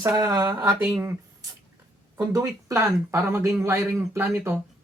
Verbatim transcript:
sa ating conduit plan para maging wiring plan ito,